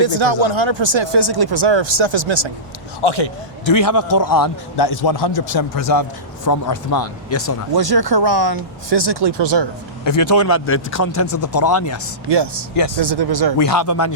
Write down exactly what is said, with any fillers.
It's not one hundred percent physically preserved. Stuff is missing. Okay, do we have a Quran that is one hundred percent preserved from Uthman? Yes or no? Was your Quran physically preserved? If you're talking about the, the contents of the Quran, yes. Yes. Yes. Physically preserved. We have a manuscript.